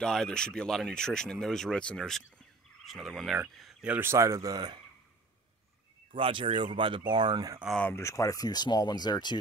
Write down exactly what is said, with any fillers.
die, there should be a lot of nutrition in those roots, and there's, there's another one there. The other side of the garage area over by the barn, um, there's quite a few small ones there too.